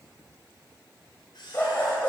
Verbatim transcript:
(no speech)